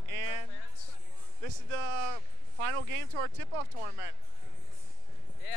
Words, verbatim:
And this is the final game to our tip-off tournament.